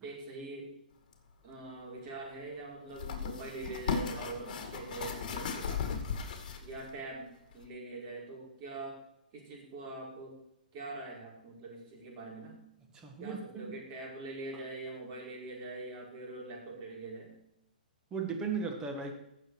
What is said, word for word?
एक सही विचार है, या मतलब मोबाइल ले लिया जाए या टैब ले लिया जाए, तो क्या किस चीज़ को आप क्या राय है आप मतलब इस चीज़ के बारे में ना? अच्छा, क्या सोचोगे, टैब ले लिया जाए या मोबाइल ले लिया जाए या फिर लैपटॉप ले लिया जाए? वो डिपेंड करता है भाई